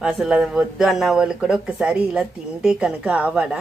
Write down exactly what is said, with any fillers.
అసలు అది వద్దు అన్న వాళ్ళు కూడా ఒకసారి ఇలా తింటే కనుక ఆవాడ